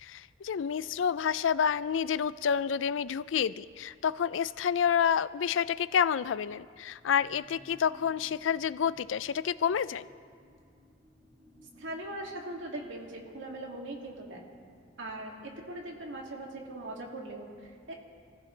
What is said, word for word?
যে মিশ্র ভাষা বা নিজের উচ্চারণ যদি আমি ঢুকিয়ে দিই, তখন স্থানীয়রা বিষয়টাকে কেমন ভাবে নেন? আর এতে কি তখন শেখার যে গতিটা সেটা কি কমে যায়? স্থানীয়রা সাধারণত দেখবেন যে খোলামেলা মনেই কিন্তু নেন। আর এতে করে দেখবেন মাঝে মাঝে কেউ মজা করলেও